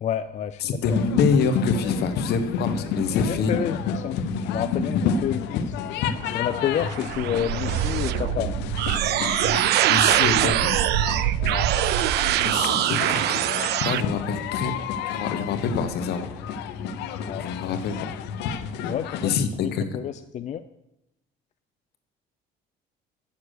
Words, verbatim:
Ouais, ouais, je suis C'était meilleur que FIFA, tu sais pourquoi? Parce que les effets... Ouais, ouais, c'est ça. Je me rappelle bien parce que dans la cover, c'était euh, Lucie et Papa. Moi, je me rappelle très... Je me rappelle pas, sincèrement. Je me rappelle pas. Ouais, ici, avec quelqu'un. C'était mieux.